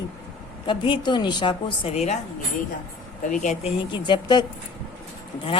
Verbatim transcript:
कभी तो निशा को सवेरा मिलेगा। कवि कहते हैं कि जब तक धरा